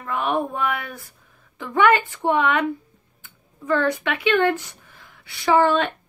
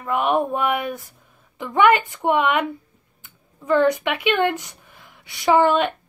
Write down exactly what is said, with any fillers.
Raw was the Riot Squad versus Becky Lynch, Charlotte,